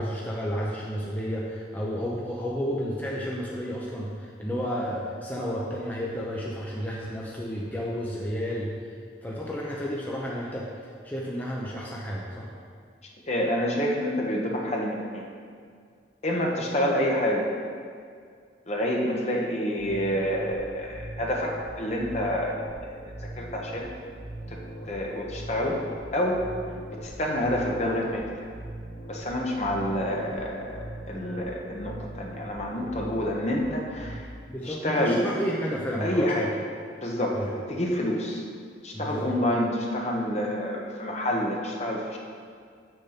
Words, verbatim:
عايز يشتغل، عايز يشيل مسؤوليه، او او او هو بالفعل شايل مسؤوليه اصلا، ان هو سنه ورا الثانيه هيبدا بقى يشوف عشان يجهز نفسه يتجوز عيال. فالفتره اللي احنا فيها دي بصراحه يعني انت شايف انها مش احسن حاجه، صح؟ إيه، انا شايف ان انت قدامك حل من اتنين. اما بتشتغل اي حاجه لغايه ما تلاقي آه، هدفك اللي انت ذاكرت عشانه وتت- وتشتغله، او بتستنى هدفك ده لغايه ما يجي. بس انا مش مع ال ال النقطه التانيه، انا مع النقطه الاولى ان انت بالظبط، انت تشتغل تشتغل اي حاجه فعلا اي دلوقتي. حاجه بالظبط اه تجيب فلوس، تشتغل بالظبط. اونلاين، تشتغل آه، في محل، تشتغل في